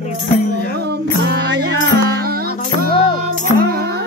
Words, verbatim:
माया